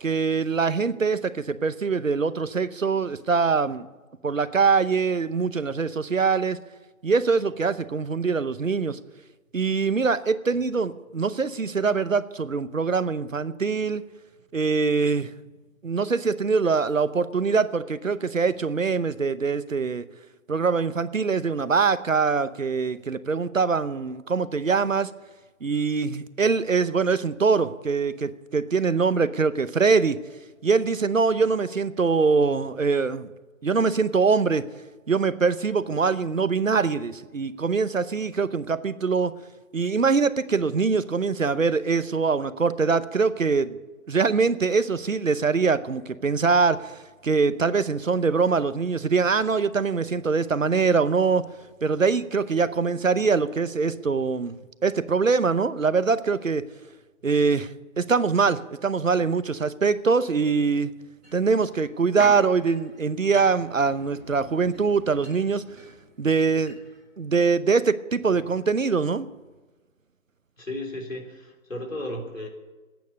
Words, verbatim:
que la gente esta que se percibe del otro sexo está por la calle, mucho en las redes sociales, y eso es lo que hace confundir a los niños. Y mira, he tenido, no sé si será verdad, sobre un programa infantil, eh, no sé si has tenido la, la oportunidad, porque creo que se ha hecho memes de, de este programa infantil, es de una vaca que, que le preguntaban cómo te llamas, y él es, bueno, es un toro que, que, que tiene el nombre, creo que Freddy, y él dice, no, yo no me siento, eh, yo no me siento hombre, yo me percibo como alguien no binario, dice, y comienza así, creo que un capítulo, y imagínate que los niños comiencen a ver eso a una corta edad, creo que realmente eso sí les haría como que pensar, que tal vez en son de broma los niños dirían, ah, no, yo también me siento de esta manera o no, pero de ahí creo que ya comenzaría lo que es esto, este problema, ¿no? La verdad creo que eh, estamos mal, estamos mal en muchos aspectos y tenemos que cuidar hoy en día a nuestra juventud, a los niños, de, de, de este tipo de contenido, ¿no? Sí, sí, sí, sobre todo lo que